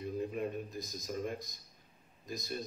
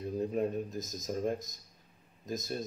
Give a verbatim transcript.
This is cervix. This is